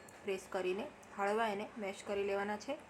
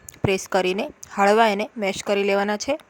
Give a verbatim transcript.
Press કરીને હળવા એને મેશ કરી લેવાના છે।